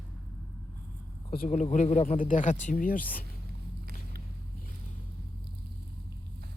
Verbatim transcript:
কচুগুলো ঘুরে ঘুরে আপনাদের দেখাচ্ছি ভিউয়ার্স।